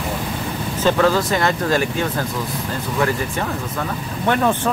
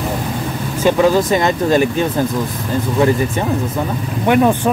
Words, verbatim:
¿Se producen actos delictivos en, sus, en su jurisdicción, en su zona? Bueno, son